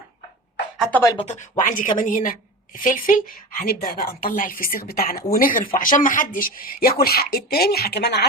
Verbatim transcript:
هات طبق البطاطس، وعندي كمان هنا فلفل. هنبدا بقى نطلع الفسيخ بتاعنا ونغرفه عشان ما حدش ياكل حق التاني. كمان